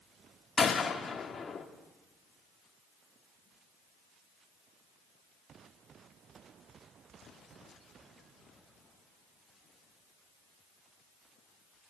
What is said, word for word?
(no speech)